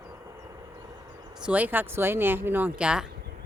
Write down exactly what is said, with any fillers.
สวยคักสวยแน่พี่น้องจ๋า